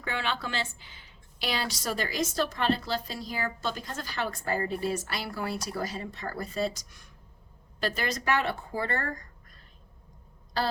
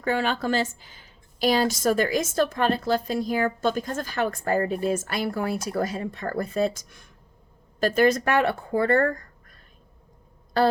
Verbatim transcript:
Grown Alchemist. And so there is still product left in here, but because of how expired it is, I am going to go ahead and part with it. But there's about a quarter